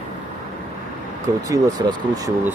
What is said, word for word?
крутилась, раскручивалась